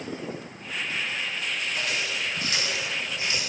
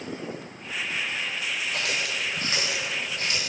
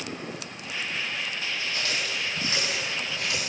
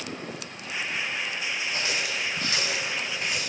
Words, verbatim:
(no speech)